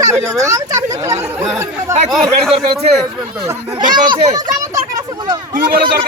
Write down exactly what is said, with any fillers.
যাবে তোমার গাড়ি দরকার আছে দরকার আছে তুমি বলো দরকার